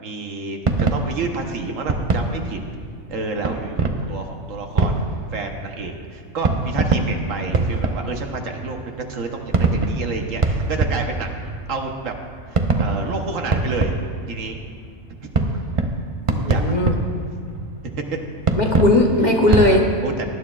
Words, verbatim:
มีจะต้องไปยื่นภาษีเมื่อผมจำไม่ผิดเออแล้วตัวของตัวละครแฟนนางเอกก็มีท่าทีเปลี่ยนไปฟีลแบบว่าเออฉันมาจากโลกนึงแล้วเธอต้องอย่างนั้นอย่างนี้อะไรอย่างเงี้ยก็จะกลายเป็นหนังเอาแบบโลกคู่ขนานไปเลยทีนี้อยากไม่คุ้นไม่คุ้นเลยโอ้แต่